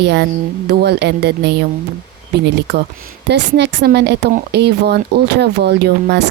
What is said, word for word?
Yan, dual-ended na yung binili ko. Tapos next naman itong Avon Ultra Volume Mask